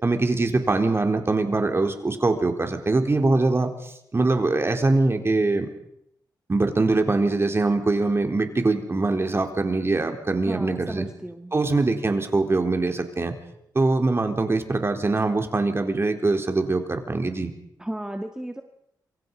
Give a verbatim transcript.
हमें किसी चीज़ पे पानी मारना है तो हम एक बार उस उसका उपयोग कर सकते हैं। क्योंकि ये बहुत ज़्यादा मतलब ऐसा नहीं है कि बर्तन धुले पानी से जैसे हम कोई हमें मिट्टी कोई मान लें साफ़ करनी जी अ, करनी है अपने हाँ, घर से, समझती हूँ। तो उसमें देखिए हम इसको उपयोग में ले सकते हैं। तो मैं मानता हूँ कि इस प्रकार से ना हम उस पानी का भी जो है एक सदुपयोग कर पाएँगे। जी। हाँ, देखिए ये तो